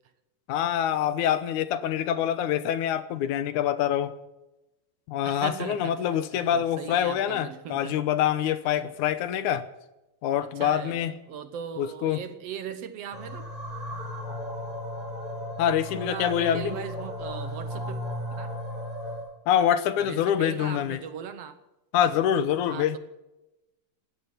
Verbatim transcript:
हाँ, अभी आपने जैसा पनीर का बोला था वैसा ही मैं आपको बिरयानी का बता रहा हूँ। हाँ हाँ, सुनो ना, मतलब उसके बाद वो सही फ्राई है हो गया आपका ना, मतलब। काजू बादाम ये फ्राई फ्राई करने का, और अच्छा बाद है में वो तो। उसको। ये ये रेसिपी आप है ना, हाँ, रेसिपी का थोड़ा क्या बोले आप डिटेल भी। वाइज व्हाट्सएप पे भेजना। हाँ, व्हाट्सएप पे तो जरूर रेसिपी भेज है ना दूंगा मैं। आपने जो बोला ना। हाँ, जरूर जरूर हाँ भेज। तो